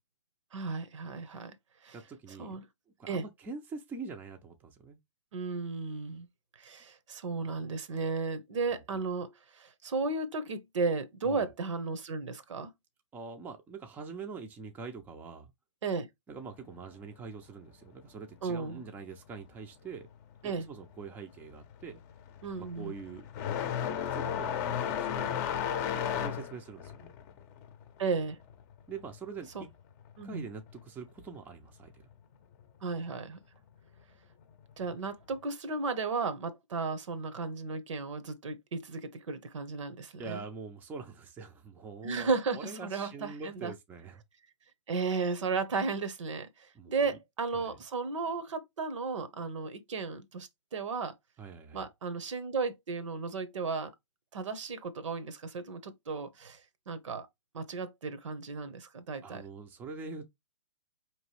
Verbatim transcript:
はいはいはい。やった時に、そう、これあんまええ。建設的じゃないなと思ったんですよね。うーん。そうなんですね。で、うん。あの、そういう時ってどうはい。やって反応するんですか？ああ、まあ、なんか初めのいち、にかいとかは、ええ。なんか、まあ、結構真面目に回答するんですよ。なんか「それって違うんうん。じゃないですか？」に対して、いや、そええ。もそもこういう背景があって、ま、こううんうん。いうを説明するんですよね。ええ。で、まあ、それでいっそかいでうん。納得することもあります、相手が。はいはいはい。じゃあ、納得するまでは、またそんな感じの意見をずっと言い続けてくるって感じなんですいや、ね。もうもうそうなんですよ。もう、これがそれはしんどくてで大変だ。すね。ええ、それは大変ですね。もう、いで、あの、はい。その方の、あの、意見としては、はいはいはい。ま、あの、しんどいっていうのを除いては、正しいことが多いんですか？それともちょっと、なんか、間違ってる感じなんですか？大あ、体。もうそれで言う